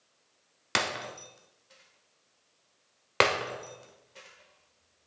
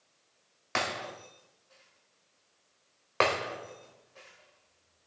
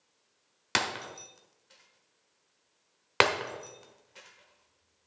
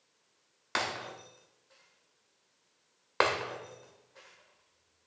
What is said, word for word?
(no speech)